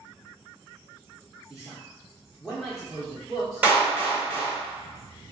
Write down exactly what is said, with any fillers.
Isa, when might suppose that books